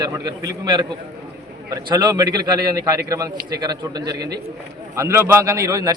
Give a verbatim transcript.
గారి పిలుపు మేరకు మరి చలో మెడికల్ కాలేజ్ అనే కార్యక్రమానికి శ్రీకారం చుట్టడం జరిగింది. అందులో భాగంగా ఈరోజు